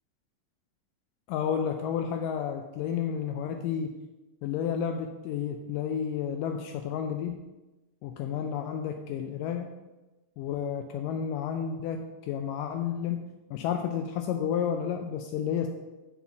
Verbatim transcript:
اقول لك اول حاجه تلاقيني من هواياتي اللي هي لعبه، تلاقي لعبه الشطرنج دي، وكمان عندك القرايه، وكمان عندك يا معلم، مش عارفه تتحسب هوايه ولا لا، بس اللي هي